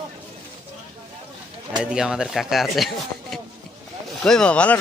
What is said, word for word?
আর এদিকে আমাদের কাকা আছে। কই বাবা ভালো